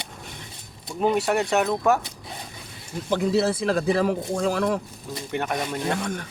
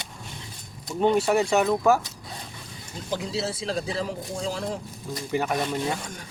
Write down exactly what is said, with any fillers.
Huwag mong isagad sa lupa. Pag hindi lang sila, di naman kukuha yung ano. Yung pinakalaman niya.